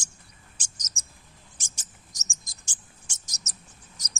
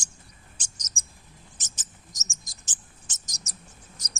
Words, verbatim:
(no speech)